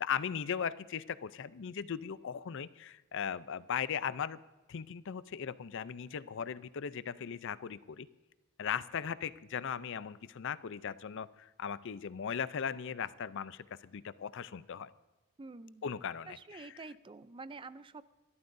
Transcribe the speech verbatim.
তা আমি নিজেও আরকি চেষ্টা করছি। আমি নিজে যদিও কখনোই আ বা বাইরে আমার থিংকিং টা হচ্ছে এরকম যে আমি নিজের ঘরের ভিতরে যেটা ফেলি, যা করি, করি। রাস্তাঘাটে যেন আমি এমন কিছু না করি যার জন্য আমাকে এই যে ময়লা ফেলা নিয়ে রাস্তার মানুষের কাছে দুই টা কথা শুনতে হয়। হুম। কোন কারণে। আসলে এটাই তো। মানে আমরা সব